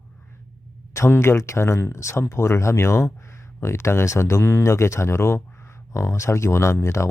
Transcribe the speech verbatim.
정결케 하는 선포를 하며 이 땅에서 능력의 자녀로 어, 살기 원합니다.